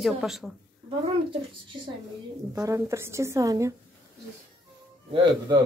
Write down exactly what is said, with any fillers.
Где пошло? Барометр с часами. Барометр с часами. Здесь.